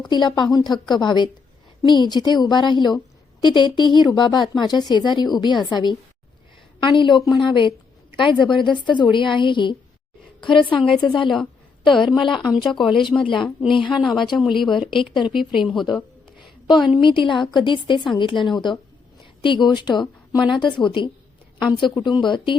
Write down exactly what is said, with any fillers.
तिला पाहून थक्क व्हावेत. मी जिथे उभा राहिलो तिथे तीही रुबाबात माझ्या शेजारी उभी असावी आणि लोक म्हणावेत, काय जबरदस्त जोडी आहे ही. खरं सांगायचं झालं तर मला आमच्या कॉलेजमधल्या नेहा नावाच्या मुलीवर एकतर्फी प्रेम होतं, पण मी तिला कधीच ते सांगितलं नव्हतं. ती गोष्ट मनातच होती. आमचं कुटुंब तीन